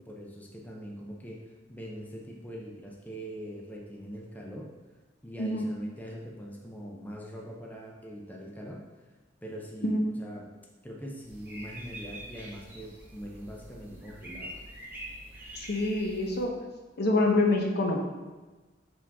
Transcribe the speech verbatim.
Por eso es que también como que ven este tipo de licras que retienen el calor y Ujú. adicionalmente a eso te pones como más ropa para evitar el calor. Pero sí, o Ujú. sea, creo que sí me imaginaría y además que huelen básicamente como congelado. Sí, eso, eso por ejemplo en México no.